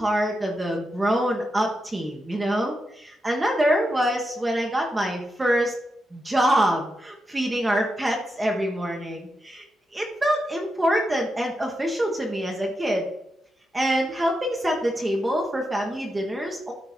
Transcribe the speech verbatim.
part of the grown up team, you know? Another was when I got my first job feeding our pets every morning. It felt important and official to me as a kid. And helping set the table for family dinners